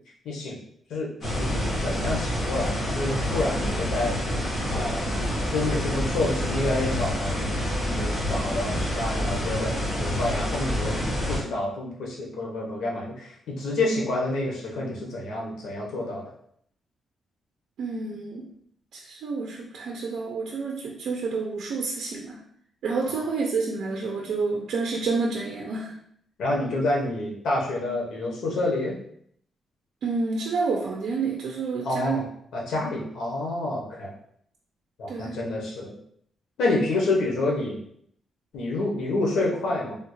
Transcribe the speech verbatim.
你醒就是怎么样醒过来，就是突然你就在啊，就是这个做的是越来越少了，就是少了十八然后就刷牙动作不知道都不是不不不干嘛，你直接醒过来的那个时刻你是怎样怎样做到的？嗯，其实我是不太知道，我就是觉就觉得无数次醒来，然后最后一次醒来的时候就真是真的睁眼了。然后你就在你大学的比如宿舍里。嗯，是在我房间里，就是家里。哦，啊家里，哦，OK，哇，那对。真的是。那你平时比如说你你入你入睡快吗？